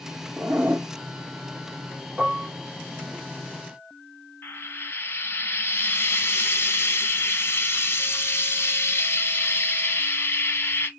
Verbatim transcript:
(no speech)